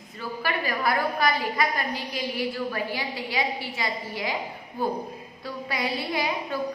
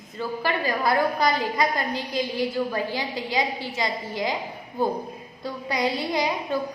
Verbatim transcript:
रोकड़ व्यवहारों का लेखा करने के लिए जो बहियां तैयार की जाती है वो, तो पहली है रोकड़